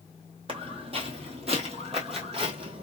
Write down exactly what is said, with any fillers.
(no speech)